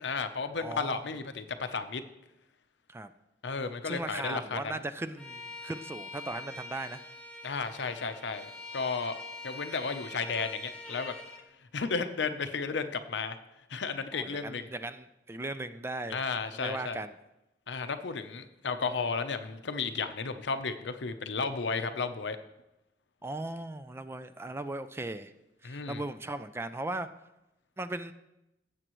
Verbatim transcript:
อ่าเพราะว่าเพื่อนบ้านเราไม่มีภาษีสรรพสามิตครับเออมันก็เลยขายได้ราคาว่าน่าจะขึ้นขึ้นสูงถ้าต่อให้มันทำได้นะอ่าใช่ใช่ใช่ก็ยกเว้นแต่ว่าอยู่ชายแดนอย่างเงี้ยแล้วแบบเดินเดินไปซื้อแล้วเดินกลับมาอันนั้นก็อีกเรื่องหนึ่งอย่างนั้นอีกเรื่องหนึ่งได้อ่าใช่ว่ากันอ่าถ้าพูดถึงแอลกอฮอล์แล้วเนี่ยมันก็มีอีกอย่างนึงที่ผมชอบดื่มก็คือเป็นเหล้าบ๊วยครับเหล้าบ๊วยอ๋อเหล้าบ๊วยอ่าเหล้าบ๊วยโอเคเหล้าบ๊วยผมชอบเหมือนกันเพราะว่ามันเป็น